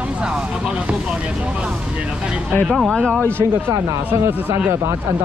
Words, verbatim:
多少啊？哎，帮我按到一千个赞啊，剩二十三个，把它按到。